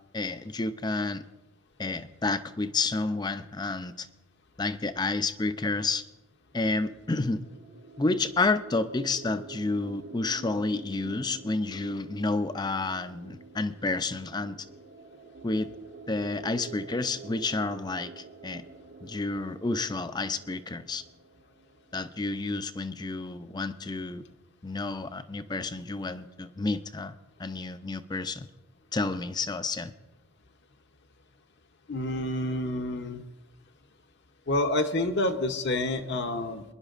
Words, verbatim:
uh, you can uh, talk with someone and like the icebreakers, um, which are topics that you usually use when you know an, an person, and with the icebreakers, which are like uh, your usual icebreakers that you use when you want to know a new person, you want to meet a, a new new person. Tell me, Sebastian. Mm, well, I think that the same. Uh,